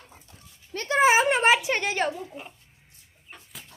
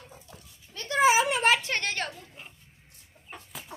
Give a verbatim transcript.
મિત્રો અમને વાત છે જજો મૂકો